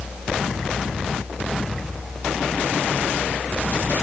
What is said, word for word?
(no speech)